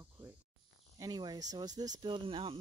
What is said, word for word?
real quick. Anyway, so it's this building out in